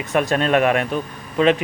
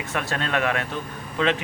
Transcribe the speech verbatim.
एक साल चने लगा रहे हैं तो प्रोडक्ट